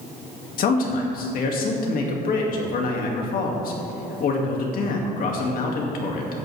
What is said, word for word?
Sometimes they are sent to make a bridge over Niagara Falls, or to build a dam across a mountain torrent.